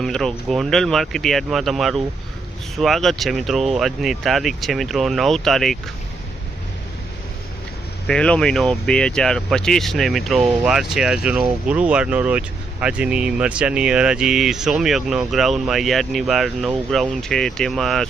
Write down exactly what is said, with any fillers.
મિત્રો ગોંડલ માર્કેટ યાર્ડમાં તમારું સ્વાગત છે મિત્રો। આજની તારીખ છે મિત્રો નવ તારીખ પહેલો મહિનો બે હજાર પચીસ ને મિત્રો વાર છે આજનો ગુરુવારનો રોજ। આજની મરચાની હરાજી સોમયજ્ઞ ગ્રાઉન્ડમાં યાર્ડની બહાર નવું ગ્રાઉન્ડ છે, તેમાં